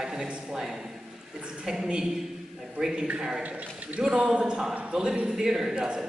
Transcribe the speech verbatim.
I can explain. It's a technique, like breaking character. We do it all the time. The Living Theater does it.